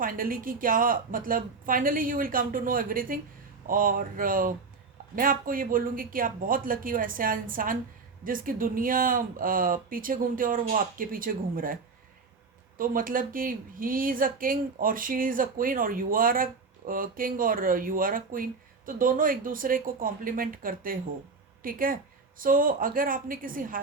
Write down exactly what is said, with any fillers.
Finally कि क्या मतलब finally you will come to know everything. और uh, मैं आपको ये बोलूँगी कि आप बहुत लकी हो, ऐसे इंसान जिसकी दुनिया uh, पीछे घूमते और वो आपके पीछे घूम रहा है। तो मतलब कि ही इज़ अ किंग और शी इज़ अ क्वीन और यू आर अ किंग और यू आर अ क्वीन, तो दोनों एक दूसरे को कॉम्प्लीमेंट करते हो, ठीक है। सो so, अगर आपने किसी